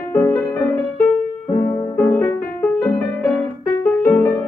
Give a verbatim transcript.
(no speech)